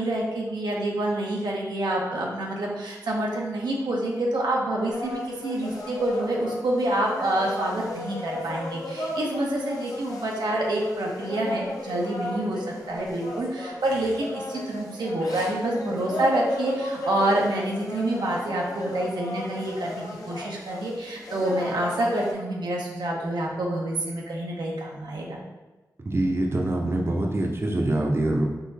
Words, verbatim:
रखेंगे या देखभाल नहीं करेंगे, आप अपना मतलब समर्थन नहीं खोजेंगे, तो आप भविष्य में किसी रिश्ते को जो है उसको भी आप अ, स्वागत नहीं कर पाएँगे। इस वजह से देखिए उपचार एक प्रक्रिया है, जल्दी नहीं हो सकता है बिल्कुल, पर लेकिन निश्चित रूप से होगा ही, बस भरोसा रखिए और मैंने जितनी भी बातें आपको बताई कहीं न कहीं ये करने की कोशिश करिए। तो मैं आशा करती हूँ कि मेरा सुझाव जो है आपको भविष्य में कहीं न कहीं काम आएगा। जी, ये तो ना आपने बहुत ही अच्छे सुझाव दिए और